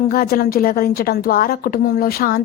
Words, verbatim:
గంగాజలం చిలకరించడం ద్వారా కుటుంబంలో శాంతి